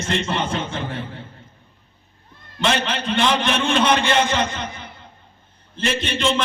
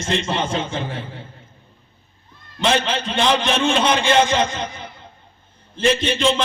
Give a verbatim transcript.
सिर्फ हासिल कर रहे हैं। मैं चुनाव जरूर हार गया था, लेकिन जो